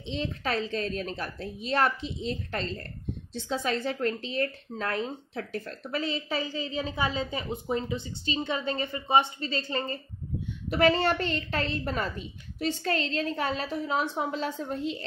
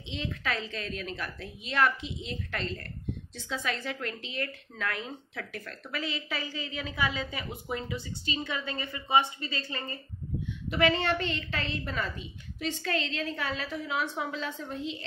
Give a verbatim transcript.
एक टाइल का एरिया निकालते हैं। ये आपकी एक टाइल है जिसका साइज है twenty eight, nine, thirty five. तो पहले एक टाइल का एरिया निकाल लेते हैं, उसको इंटू सिक्सटीन कर देंगे, फिर कॉस्ट भी देख लेंगे। तो मैंने यहाँ पे एक टाइल बना दी, तो इसका एरिया निकालना है। तो हेनॉन्स फॉर्मूला से वही